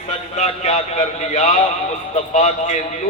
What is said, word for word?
सजदा क्या कर लिया, मुस्तफा के